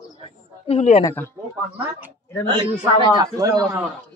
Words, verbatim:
Juliana ka.